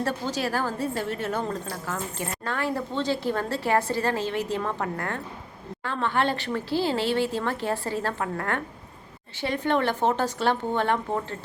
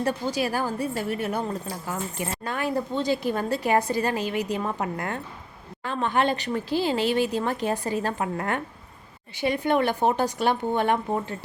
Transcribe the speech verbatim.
இந்த பூஜையை தான் வந்து இந்த வீடியோவில் உங்களுக்கு நான் காமிக்கிறேன். நான் இந்த பூஜைக்கு வந்து கேசரி தான் நெய்வேத்தியமாக பண்ணேன். நான் மகாலட்சுமிக்கு நெய்வேத்தியமாக கேசரி தான் பண்ணேன். ஷெல்ஃபில் உள்ள ஃபோட்டோஸ்க்கெலாம் பூவெல்லாம் போட்டுட்டு